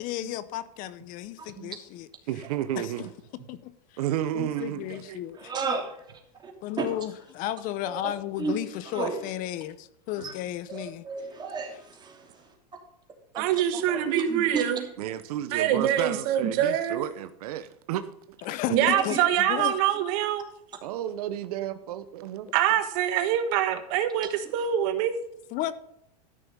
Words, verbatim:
Yeah, yeah, Pop Scavenger. He sick of this shit. He sick of this shit. But no, I was over there arguing with Glee for short, fat ass, husk ass nigga. I'm just trying to be real. Man, Tuesday just burst out and said he's short and fat. Yeah, so y'all don't know him? I don't know these damn folks. I said he about he went to school with me. What?